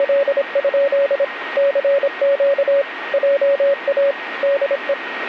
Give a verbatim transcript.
(no speech)